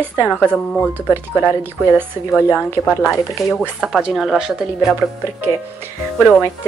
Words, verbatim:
Questa è una cosa molto particolare di cui adesso vi voglio anche parlare, perché io questa pagina l'ho lasciata libera proprio perché volevo mettere